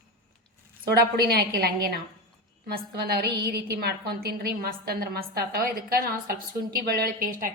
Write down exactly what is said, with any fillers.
Soda ಪುಡಿನೇ ಹಾಕಿಲ್ಲ, ಹಂಗೆ ನಾವು ಮಸ್ತ್ ಬಂದವ್ರಿ. ಈ ರೀತಿ ಮಾಡ್ಕೊಂಡು ತಿನ್ನಿರಿ, ಮಸ್ತ್ ಅಂದ್ರೆ ಮಸ್ತ್ ಆಗ್ತಾವೆ. ಇದಕ್ಕೆ ನಾವು ಸ್ವಲ್ಪ ಶುಂಠಿ ಬೆಳ್ಳುಳ್ಳಿ ಪೇಸ್ಟ್ ಹಾಕಿ